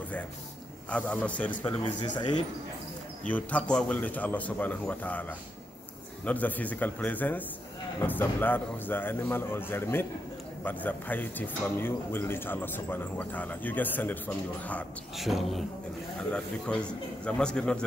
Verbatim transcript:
them. As Allah said, especially with this Eid, your taqwa will reach Allah subhanahu wa ta'ala. Not the physical presence, not the blood of the animal or the meat, but the piety from you will reach Allah subhanahu wa ta'ala. You just send it from your heart. Sure. And, and that because the masjid not the